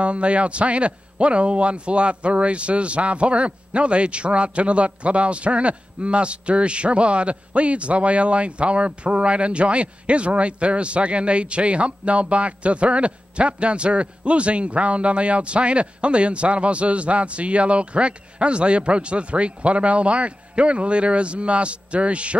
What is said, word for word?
on the outside. one oh one flat, the race is half over. Now they trot into that clubhouse turn. Master Sherwood leads the way a length. Our Pride and Joy is right there. Second, H A Hump now back to third. Tap Dancer losing ground on the outside. On the inside of us is that's Yellow Crick as they approach the three quarter mile mark. Your leader is Master Sherwood.